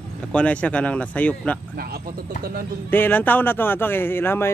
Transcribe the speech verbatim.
Nakuha na siya kanang nasayop na. Naapatututunan. Di ilang taon na to nga to kay ilamay